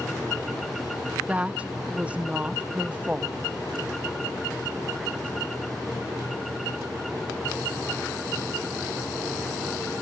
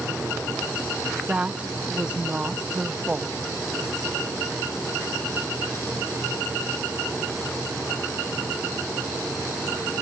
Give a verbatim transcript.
That was not her fault.